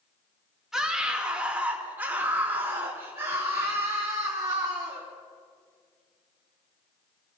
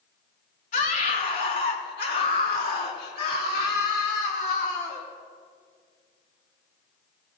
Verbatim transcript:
(no speech)